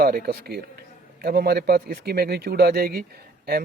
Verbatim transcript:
Are का square. अब हमारे पास इसकी मैग्नीट्यूड आ जाएगी एम